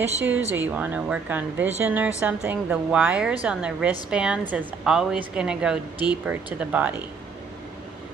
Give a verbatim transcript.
issues or you want to work on vision or something, the wires on the wristbands is always going to go deeper to the body.